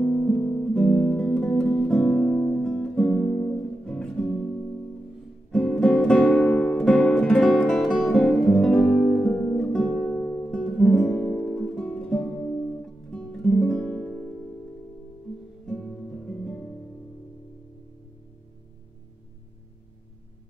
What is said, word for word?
(no speech)